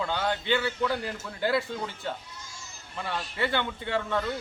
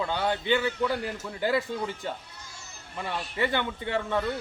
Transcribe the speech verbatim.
కూడా వీళ్ళకి కూడా నేను కొన్ని డైరెక్షన్లు కూడా ఇచ్చా. మన తేజామూర్తి గారు ఉన్నారు,